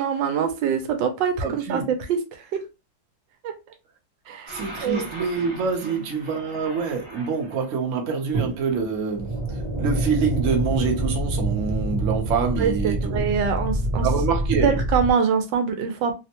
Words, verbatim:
Normalement, c'est, ça doit pas être comme ça, Ok. c'est triste. C'est triste, Et- mais vas-y, tu vas. Ouais, bon, quoique on a perdu un peu le, le feeling de manger tous ensemble, en Ouais, famille c'est et tout. vrai. euh, on, s- on T'as s- remarqué? Peut-être qu'on mange ensemble une fois